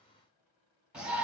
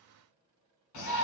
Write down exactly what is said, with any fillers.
(no speech)